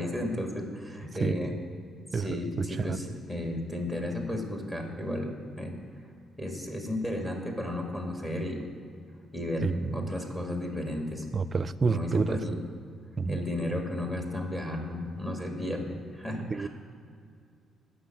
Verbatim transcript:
Entonces, eh, Sí, he si, si escuchado. pues eh, te interesa, pues buscar. Igual eh, es, es interesante para uno conocer y, y ver Sí, otras cosas diferentes. otras Como dicen, pues culturas. el, Ujú. el dinero que uno gasta en viajar no, no se pierde. Sí,